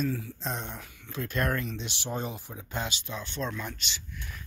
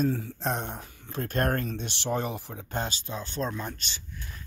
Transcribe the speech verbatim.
been uh, preparing this soil for the past uh, four months.